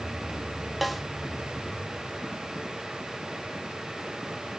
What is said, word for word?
(no speech)